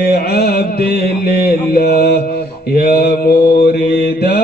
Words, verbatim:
عبد لله يا مريد